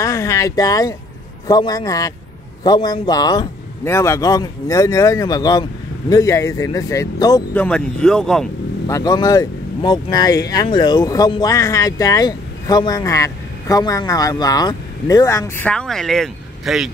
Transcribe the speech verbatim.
Hai trái, không ăn hạt, không ăn vỏ nha bà con. Nhớ nhớ nha bà con, như vậy thì nó sẽ tốt cho mình vô cùng. Bà con ơi, một ngày ăn lựu không quá hai trái, không ăn hạt, không ăn vỏ. Nếu ăn sáu ngày liền thì